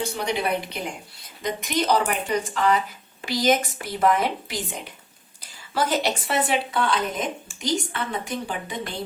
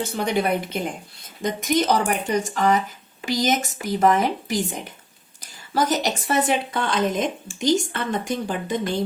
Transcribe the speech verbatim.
मध्ये डिवाइड केलंय. The three orbitals R P x, P Y and P Z. मग हे एक्स वाय झेड का आलेले आहेत? These R nothing but the name